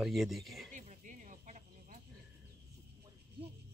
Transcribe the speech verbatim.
और ये देखिए